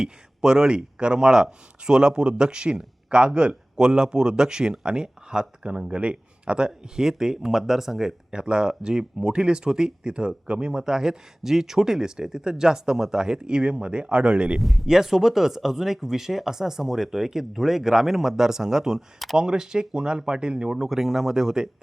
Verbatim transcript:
परळी, करमाळा, सोलापूर दक्षिण, कागल, कोल्हापूर दक्षिण आणि हातकणंगले. आता हे ते मतदारसंघ आहेत. ह्यातला जी मोठी लिस्ट होती तिथं कमी मतं आहेत, जी छोटी लिस्ट आहे तिथं जास्त मतं आहेत ई व्ही एममध्ये आढळलेली. यासोबतच अजून एक विषय असा समोर येतोय की धुळे ग्रामीण मतदारसंघातून काँग्रेसचे कुणाल पाटील निवडणूक रिंगणामध्ये होते.